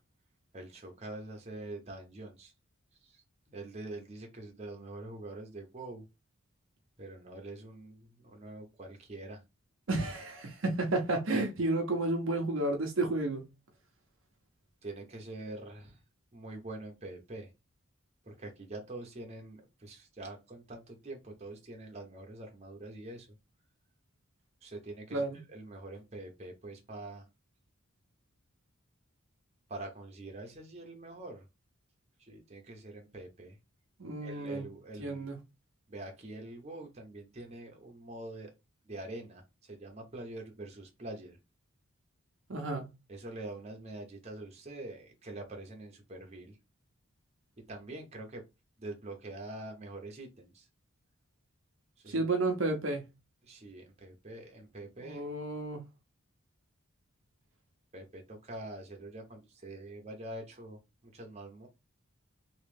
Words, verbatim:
El Chocas hace Dan Jones. Él, de- él dice que es de los mejores jugadores de WoW, pero no, él es un, uno cualquiera. Y uno como es un buen jugador de este juego. Tiene que ser muy bueno en PvP, porque aquí ya todos tienen, pues ya con tanto tiempo, todos tienen las mejores armaduras y eso. Usted tiene que ser Claro. el mejor en PvP, pues pa- para considerarse así el mejor. Sí, tiene que ser en PvP. El, Mm, el, el, entiendo. Ve aquí el WoW también tiene un modo de, de arena, se llama Player versus Player. Ajá. Eso le da unas medallitas a usted que le aparecen en su perfil. Y también creo que desbloquea mejores ítems. Eso es Si es un- bueno en PvP. sí, en PvP, en PvP, Oh, PvP toca hacerlo ya cuando usted vaya hecho muchas más, mo-